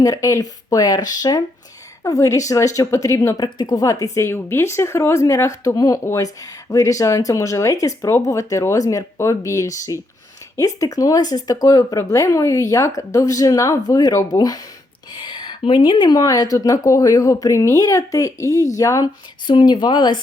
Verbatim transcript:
Ель вперше. Вирішила, що потрібно практикуватися і у більших розмірах, тому ось вирішила на цьому жилеті спробувати розмір побільший. І стикнулася з такою проблемою, як довжина виробу. Мені немає тут на кого його приміряти, і я сумнівалася,